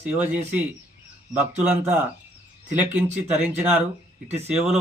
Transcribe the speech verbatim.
సేవ చేసి భక్తులంతా తిలకించి తరించినారు. ఇటు సేవలో